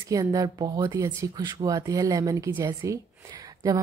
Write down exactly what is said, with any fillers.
इसके अंदर बहुत ही अच्छी खुशबू आती है लेमन की जैसी। जब